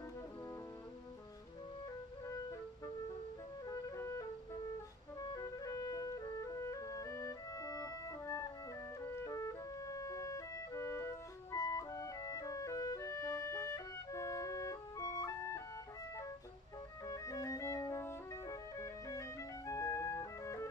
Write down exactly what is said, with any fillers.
(no speech)